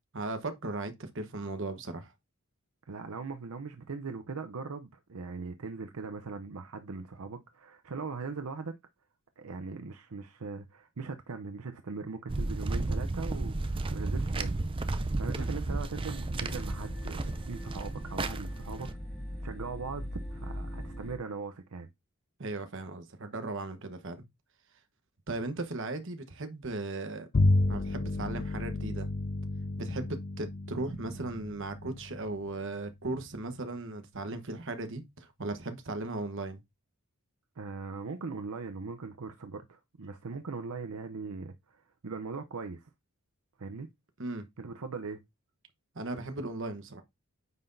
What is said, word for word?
هفكر أعيد تفكير في الموضوع بصراحة. لا، لو ما لو مش بتنزل وكده جرب يعني تنزل كده مثلا مع حد من صحابك، عشان لو هتنزل لوحدك يعني مش مش مش هتكمل، مش هتستمر، ممكن تنزل يومين ثلاثة وما تنزلش تاني. فأنا شايف إن أنت لو هتنزل تنزل مع حد من صحابك أو واحد من صحابك، تشجعوا بعض فهتستمر، أنا واثق يعني. أيوة فاهم قصدك، هجرب أعمل كده فعلا. طيب أنت في العادي بتحب لما بتحب تتعلم حاجة جديدة، بتحب ت- تروح مثلا مع كوتش أو آه، كورس مثلا تتعلم فيه الحاجة دي، ولا بتحب تتعلمها أونلاين؟ آه ممكن أونلاين وممكن كورس برضه، بس ممكن أونلاين يعني بيبقى الموضوع كويس، فاهمني؟ امم. أنت بتفضل إيه؟ أنا بحب الأونلاين بصراحة.